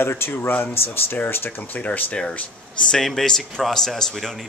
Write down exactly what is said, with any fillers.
Another two runs of stairs to complete our stairs. Same basic process. We don't need